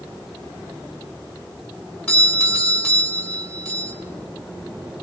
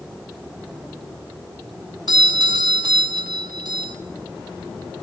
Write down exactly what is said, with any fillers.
(no speech)